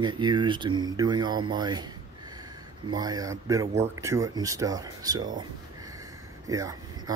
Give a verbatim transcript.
it used and doing all my my uh, bit of work to it and stuff. So yeah.